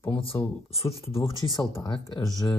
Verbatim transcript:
pomocou súčtu dvoch čísel tak, že